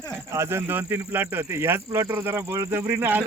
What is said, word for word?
अजून दोन तीन प्लॉट होते. ह्याच प्लॉटवर जरा बळजबरीनं आलं